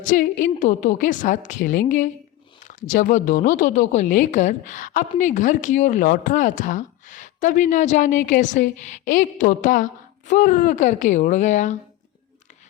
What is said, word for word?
बच्चे इन तोतों के साथ खेलेंगे। जब वह दोनों तोतों को लेकर अपने घर की ओर लौट रहा था, तभी न जाने कैसे एक तोता फुर्र करके उड़ गया।